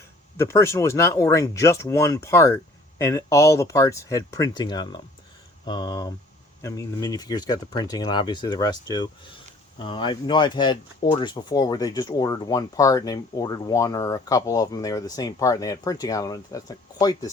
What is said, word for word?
the person was not ordering just one part and all the parts had printing on them. Um, I mean, the minifigures got the printing and obviously the rest do. Uh, I know I've had orders before where they just ordered one part and they ordered one or a couple of them. They were the same part and they had printing on them. And that's not quite the